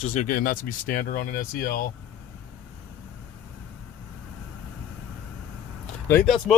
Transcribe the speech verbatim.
Just again, that's gonna be standard on an S E L. I think that's most